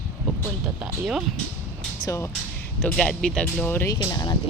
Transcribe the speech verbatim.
pupunta tayo. So to God be the glory. Kailangan natin